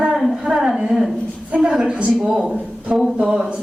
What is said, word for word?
하라라는 생각을 가지고 더욱더